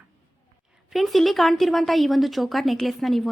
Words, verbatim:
friends, ಇಲ್ಲಿ ಕಾಣ್ತಿರುವಂಥ ಈ ಒಂದು ಚೋಕರ್ ನೆಕ್ಲೆಸ್ನ ನೀವು